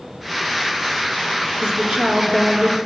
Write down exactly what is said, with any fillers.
Is the child bad with